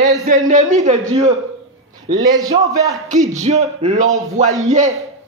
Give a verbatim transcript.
les ennemis de Dieu, les gens vers qui Dieu l'envoyait